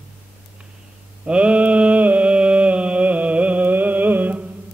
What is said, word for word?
آه